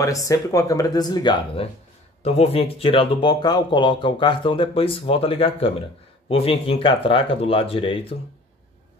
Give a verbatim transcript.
Agora é sempre com a câmera desligada, né? Então vou vir aqui tirar do bocal, coloca o cartão, depois volta a ligar a câmera. Vou vir aqui em catraca do lado direito.